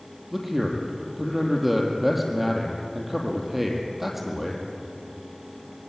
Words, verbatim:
Look here, put it under the best matting and cover it with hay. That's the way.